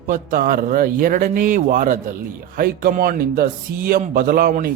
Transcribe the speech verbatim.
ಇಪ್ಪತ್ತಾರರ ಎರಡನೇ ವಾರದಲ್ಲಿ ಹೈಕಮಾಂಡ್ನಿಂದ ಸಿಎಂ ಬದಲಾವಣೆ